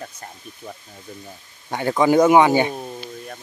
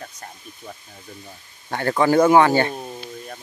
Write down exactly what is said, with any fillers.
Đặc sản thịt chuột rừng rồi. Lại được con nữa ngon nhỉ. Ôi, em